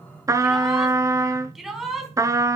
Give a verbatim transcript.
Get off! Get off!